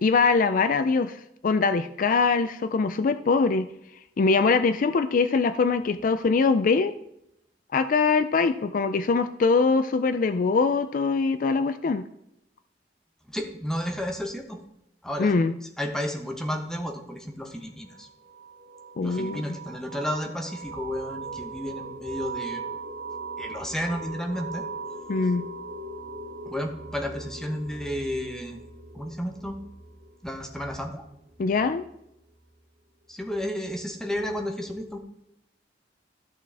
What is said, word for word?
iba a alabar a Dios, onda descalzo, como súper pobre. Y me llamó la atención porque esa es la forma en que Estados Unidos ve acá el país, pues como que somos todos súper devotos y toda la cuestión. Sí, no deja de ser cierto. Ahora, mm. hay países mucho más devotos, por ejemplo Filipinas. Los mm. filipinos que están al otro lado del Pacífico, weón, y que viven en medio del océano, literalmente. Mm. Weón, para las procesiones de... ¿Cómo se llama esto? La Semana Santa. ¿Ya? Sí, pues ese se celebra cuando Jesucristo